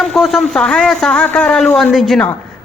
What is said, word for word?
కోసం సహాయ సహకారాలు అందించిన